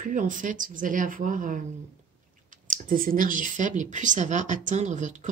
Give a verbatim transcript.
plus en fait vous allez avoir euh, des énergies faibles et plus ça va atteindre votre corps